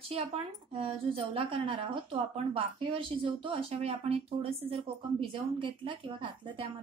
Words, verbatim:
ची आपण जो जवला करणार आहोत तो आपण वाफेवर शिजवतो. अशा वेळी आपण हे थोडंसं जर कोकम भिजवून घेतलं किंवा घातलं त्यामध्ये